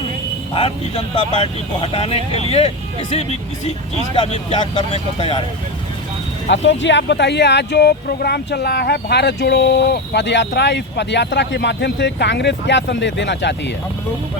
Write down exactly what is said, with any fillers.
Bharatiya Janata party को हटाने के लिए किसी भी किसी चीज का भी त्याग करने को तैयार है। अशोक जी, आप बताइए, आज जो प्रोग्राम चल रहा है भारत जोड़ो पदयात्रा, इस पदयात्रा के माध्यम से कांग्रेस क्या संदेश देना चाहती है? हम लोग